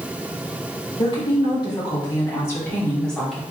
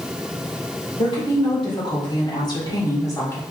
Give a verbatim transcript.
There could be no difficulty in ascertaining his occupation.